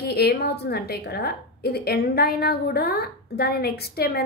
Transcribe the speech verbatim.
ఏమవుతుందంటే ఇక్కడ ఇది ఎండ్ అయినా కూడా దాని నెక్స్ట్ ఏమైనా